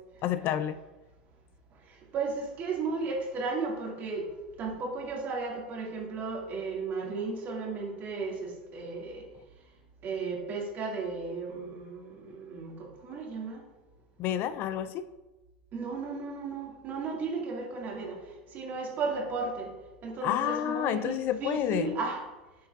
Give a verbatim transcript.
aceptable. Pues es que es muy extraño porque tampoco yo sabía que, por ejemplo, el marlín solamente es este eh, pesca de... ¿Cómo le llama? ¿Veda? ¿Algo así? No, no, no, no, no, no, no tiene que ver con la veda, sino es por deporte. Entonces ah, es entonces sí se puede. Ah,